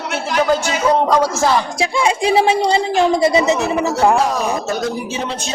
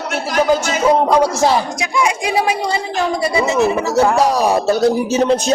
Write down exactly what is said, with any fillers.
Titiba ba G O bawat isa? Tsaka, ito naman yung ano nyo, magaganda din naman ang tao. Talagang hindi naman siya